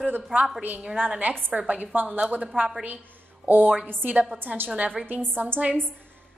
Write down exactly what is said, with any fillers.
through the property and you're not an expert, but you fall in love with the property or you see the potential and everything, sometimes